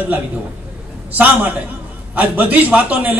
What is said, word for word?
બદલાવી દેવો. શા માટે? આજ બધી જ વાતોને